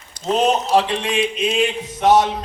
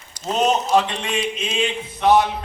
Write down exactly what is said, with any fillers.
वो अगले एक साल में